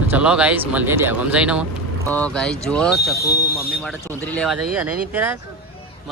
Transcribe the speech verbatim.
ચલો ગાઈસ મળીએ ત્યાં જઈને હું તો ગાઈસ જુઓ ચકુ મમ્મી માટે ચૂંદરી લેવા જઈએ અને નહીં તેરા